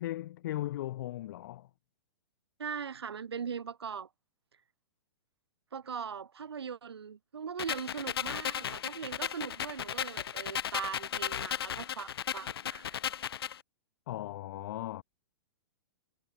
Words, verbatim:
เพลง Tell Your Home เหรอใช่ค่ะมันเป็นเพลงประกอบประกอบภาพยนตร์เรื่องภาพยนตร์สนุกมากแล้วก็เพลงก็สนุกด้วยหนูก็เลยแบบเออตามเพลงมาแล้วก็ฟังฟังอ๋อ